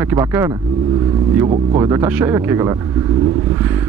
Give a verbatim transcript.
Que bacana. E o corredor tá cheio aqui, galera.